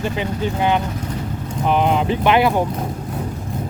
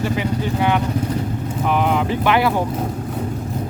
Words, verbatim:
จะเป็นทีมงานบิ๊กไบค์ครับผม